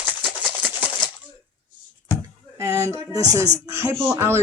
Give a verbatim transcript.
And this is hypoallergenic.